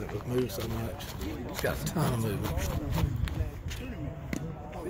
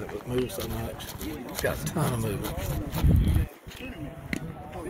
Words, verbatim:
It would move so much. It's got a ton of movement.